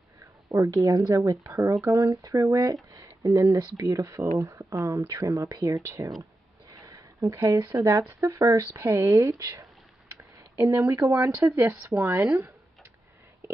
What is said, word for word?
organza with pearl going through it, and then this beautiful um, trim up here too. Okay, so that's the first page, and then we go on to this one,